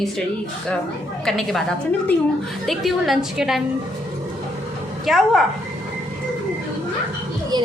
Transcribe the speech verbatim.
Study करने के बाद आपसे मिलती हूँ, देखती हूँ लंच के टाइम क्या हुआ।